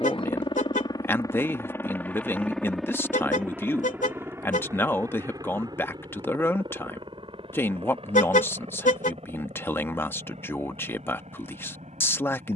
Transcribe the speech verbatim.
born in, and they have been living in this time with you, and now they have gone back to their own time. Jane, what nonsense have you been telling Master George about police? Slack